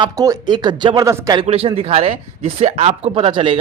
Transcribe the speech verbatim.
आपको एक जबरदस्त कैलकुलेशन दिखा रहे हैं जिससे आपको पता चलेगा